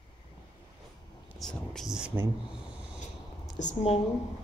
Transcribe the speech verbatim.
So what does this mean? Small.